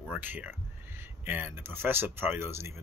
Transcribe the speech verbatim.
work here. And the professor probably doesn't even